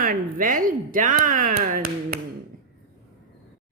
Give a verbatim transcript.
Well done.